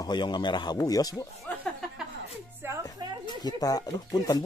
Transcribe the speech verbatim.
Hoyong ngamera habu yos bu. Kita aduh punten bu.